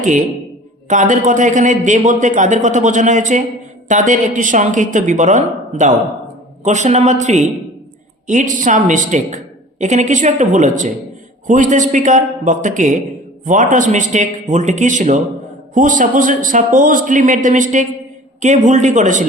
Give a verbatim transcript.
কে কাদের কথা এখানে দে বলতে কাদের কথা বোঝানো হয়েছে তাদের একটি সংক্ষিপ্ত বিবরণ দাও। Question number three, it's some mistake, এখানে কিছু একটা ভুল হচ্ছে। হু ইজ দ্য স্পিকার, বক্তাকে। হোয়াট ওয়াজ মিস্টেক, ভুলটি কী ছিল। হু সাপোজ সাপোজডলি মেড দ্য মিস্টেক, কে ভুলটি করেছিল।